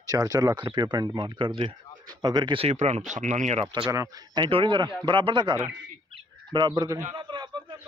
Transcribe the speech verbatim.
चार चार लाख रुपया पिंड डिमांड करते। अगर किसी भी भरा पसंद नहीं है रब्ता करा एंटोरी जरा बराबर का कर बराबर करें।